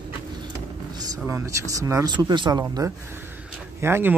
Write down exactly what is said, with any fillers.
Salonda ichki qismlari super salonda. Yangi